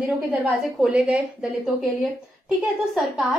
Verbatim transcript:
मंदिरों के दरवाजे खोले गए दलितों के लिए। ठीक है, तो सरकार